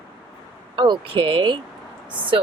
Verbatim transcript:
Okay, so